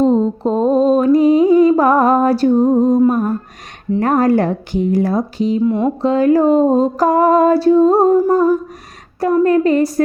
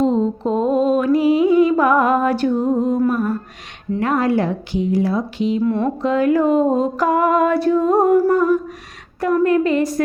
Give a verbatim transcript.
કોની બાજુમાં, ના લખી લખી મોકલો કાજુમાં. તમે બેસ